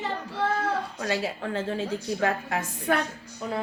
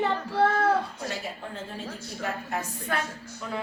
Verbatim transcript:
On a, on a donné des kebabs à ça. On a